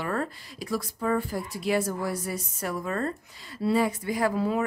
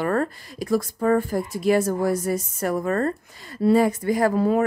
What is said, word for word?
It looks perfect together with this silver. Next we have more